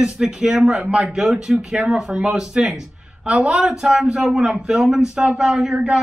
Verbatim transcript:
It's the camera, my go-to camera for most things. A lot of times though, when I'm filming stuff out here, guys,